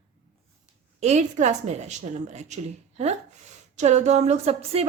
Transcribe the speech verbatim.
Eighth class में rational number actually, है ना। चलो तो हम लोग सबसे